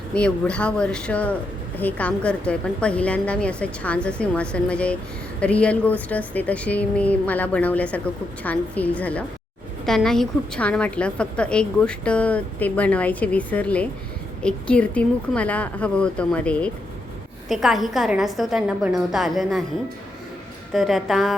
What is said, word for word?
मी एवढा वर्ष हे काम करतो आहे, पण पहिल्यांदा मी असं छानसं सिंहासन म्हणजे रिअल गोष्ट असते तशी मी मला बनवल्यासारखं खूप छान फील झालं. त्यांनाही खूप छान वाटलं. फक्त एक गोष्ट ते बनवायचे विसरले, एक कीर्तिमुख मला हवं होतं मध्ये एक, ते काही कारणास्तव त्यांना बनवता आलं नाही. तर आता